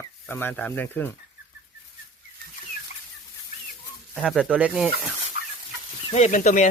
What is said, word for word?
ประมาณสามเดือนครึ่งนะครับแต่ตัวเล็กนี่น่าจะเป็นตัวเมีย